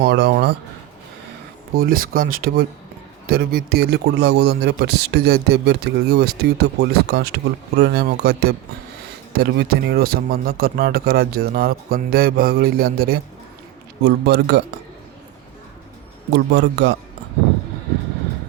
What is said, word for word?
ಮಾಡೋಣ. Police constable ತರಬೇತಿಯಲ್ಲಿ ಕೊಡಲಾಗುವುದೆಂದರೆ ಪರಿಶಿಷ್ಟ ಜಾತಿ ಅಭ್ಯರ್ಥಿಗಳಿಗೆ ವಸತಿಯುತ ಪೊಲೀಸ್ ಕಾನ್ಸ್ಟೇಬಲ್ ಪೂರ್ವ ನೇಮಕಾತಿ ತರಬೇತಿ ನೀಡುವ ಸಂಬಂಧ ಕರ್ನಾಟಕ ರಾಜ್ಯದ ನಾಲ್ಕು ಕಂದಾಯ ವಿಭಾಗಗಳಿಲ್ಲ ಅಂದರೆ ಗುಲ್ಬರ್ಗ ಗುಲ್ಬರ್ಗ